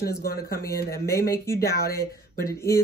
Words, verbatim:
is going to come in that may make you doubt it, but it is